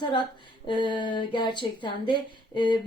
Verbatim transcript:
Tarak e, gerçekten de e,